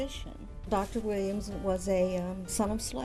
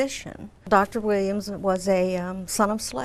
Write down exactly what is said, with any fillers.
Doctor Williams was a um, son of slaves.